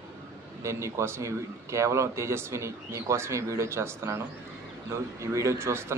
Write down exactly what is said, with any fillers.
నేను నీ కోసం కేవలం తేజస్విని నీ కోసం ఈ వీడియో చేస్తున్నాను. నువ్వు ఈ వీడియో చూస్తున్నా